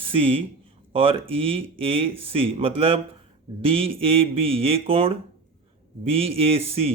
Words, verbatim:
सी और ई ए सी, मतलब D A B ये कोण, बी ए सी